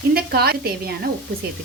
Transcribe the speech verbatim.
இந்த காய் தேவையான உப்பு சேர்த்து